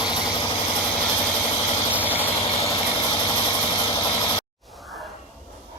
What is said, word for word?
(no speech)